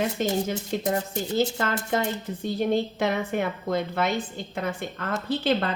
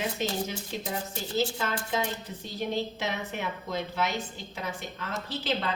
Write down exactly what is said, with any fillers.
से एंजल्स की तरफ से एक कार्ड का एक डिसीजन, एक तरह से आपको एडवाइस, एक तरह से आप ही के बारे